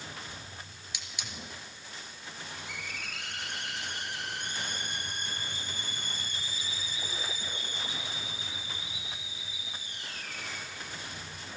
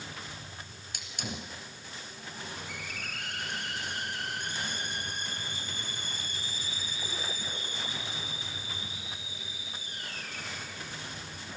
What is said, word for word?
(no speech)